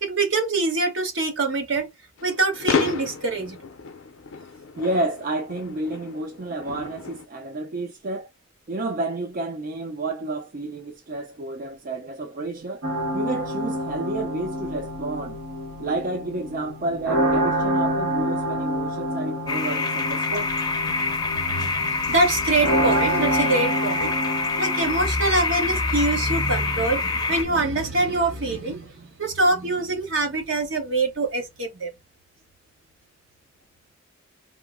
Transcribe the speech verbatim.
It becomes easier to stay committed without feeling discouraged. Yes, I think building emotional awareness is another key step. You know, when you can name what you are feeling stress, boredom, sadness, or pressure, you can choose healthier ways to respond. Like I give example that addiction often grows when emotions are ignored or misunderstood. That's great point. That's a great point. Like emotional awareness gives you control. When you understand your feeling, you stop using habit as a way to escape them.